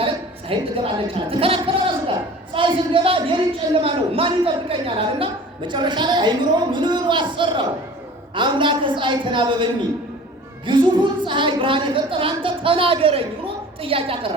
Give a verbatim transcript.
ፀሐይ ትገባለች አለ። ተከራከረ ራሱ ጋር ፀሐይ ስትገባ የሌሊት ጨለማ ነው ማን ይጠብቀኛል አለና መጨረሻ ላይ አይምሮ ምን ብሎ አሰራው? አምላከ ፀሐይ ተናበበኒ ግዙፉን ፀሐይ ብርሃን የፈጠረ አንተ ተናገረኝ ብሎ ጥያቄ አቀረበ።